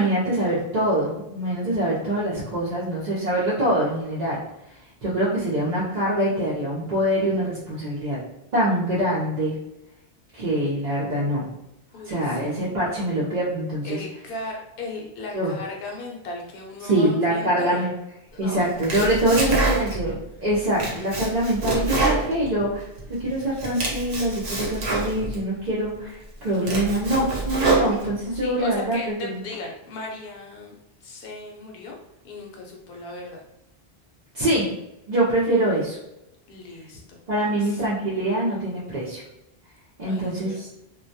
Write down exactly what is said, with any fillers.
Imagínate saber todo, imagínate saber todas las cosas, no sé, saberlo todo en general. Yo creo que sería una carga y te daría un poder y una responsabilidad tan grande que la verdad no. O Uy, sea, ese sí. parche me lo pierdo, entonces El car el, la yo, carga mental que uno va sí, a la carga, enfrentar. men- No, exacto, sobre todo yo pienso, exacto, la carga mental, yo, ¿sabes qué? yo, yo quiero estar tranquila, yo quiero ser feliz, yo no quiero problemas, no, no, no, entonces yo sí, la o sea, verdad que te prefiero. digan, María se murió y nunca supo la verdad. Sí, yo prefiero eso. Listo. Para mí mi tranquilidad no tiene precio. Ay, Dios mío. Entonces,